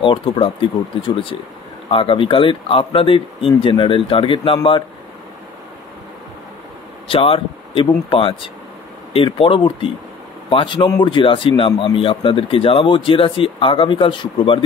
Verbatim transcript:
অর্থপ্রাপ্তি ঘটতে চলেছে। আগামীকালের আপনাদের ইন জেনারেল টার্গেট নাম্বার চার এবং পাঁচ। এর পরবর্তী পাঁচ নম্বর যে রাশির নাম আমি আপনাদেরকে জানাবো, যে রাশি আগামীকাল শুক্রবার